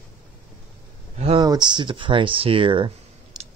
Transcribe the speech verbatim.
Uh, let's see the price here.